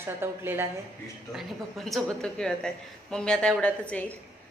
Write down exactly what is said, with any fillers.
आता उठलेला आहे आणि पप्पांसोबत तो खेळत आहे. मम्मी आता एवढ्यातच येईल